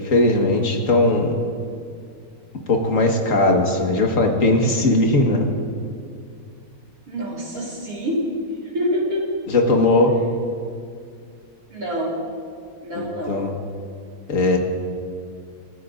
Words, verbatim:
Infelizmente, estão um pouco mais caros, assim. Já falei penicilina. Nossa, sim. Já tomou? Não, não, não. Então, é.